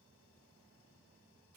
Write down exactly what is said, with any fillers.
(no speech)